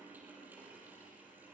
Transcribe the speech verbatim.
(no speech)